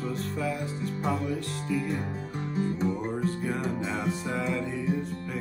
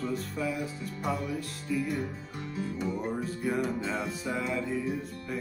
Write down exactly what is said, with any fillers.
was fast as polished steel. He wore his gun outside his pants.